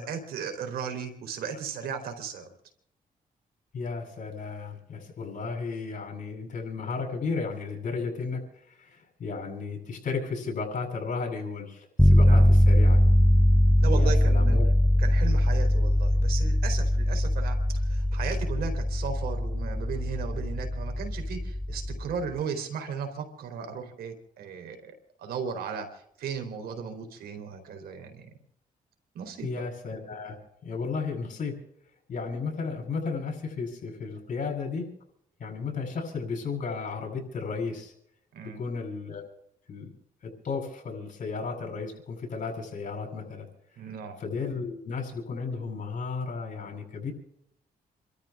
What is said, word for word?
سباقات الرالي والسباقات السريعة بتاعت السيارات. يا سلام! يا س والله يعني أنت المهارة كبيرة يعني لدرجة إنك يعني تشترك في السباقات الرهلي والسباقات نعم. السريعة. ده يا والله سلام! كان و كان حلم حياتي والله، بس للأسف، للأسف أنا حياتي كلها كانت سفر وما ما بين هنا وما بين هناك، فما كانش في استقرار اللي هو يسمح لي إن أنا أفكر أروح إيه، آآ أدوّر على فين الموضوع ده موجود فين وهكذا يعني، نصيب يا بقى. سلام! يا والله نصيب. يعني مثلًا مثلًا هسه في الس في القيادة دي، يعني مثلًا الشخص اللي بيسوق عربية الرئيس إمم. بيكون ال ال الطوف السيارات الرئيس بيكون في ثلاث سيارات مثلًا، نعم. فديل ناس بيكون عندهم مهارة يعني كبيرة.